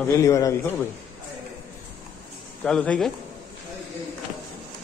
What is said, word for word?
વહેલી વાર આવી હો ભાઈ. ચાલુ થઈ ગઈ.